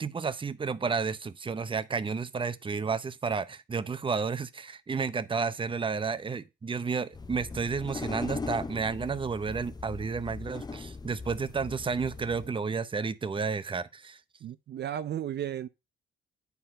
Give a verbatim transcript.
tipos así, pero para destrucción, o sea, cañones para destruir bases para de otros jugadores y me encantaba hacerlo, la verdad. Eh, Dios mío, me estoy desmocionando hasta me dan ganas de volver a abrir el Minecraft. Después de tantos años creo que lo voy a hacer y te voy a dejar. Ah, muy bien.